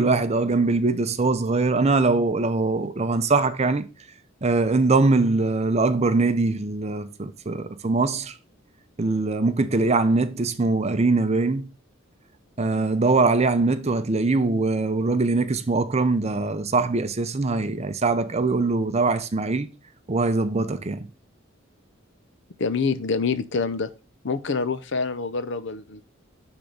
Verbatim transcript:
واحد اه جنب البيت بس هو صغير. انا لو لو لو هنصحك يعني، آه، انضم ل- لاكبر نادي في ال- في في في مصر. ال- ممكن تلاقيه على النت، اسمه ارينا باين. آه، دور عليه على النت وهتلاقيه. و- والراجل هناك اسمه اكرم، ده صاحبي اساسا. هي- هيساعدك قوي. قول له تبع اسماعيل وهو هيظبطك يعني. جميل جميل الكلام ده، ممكن اروح فعلا واجرب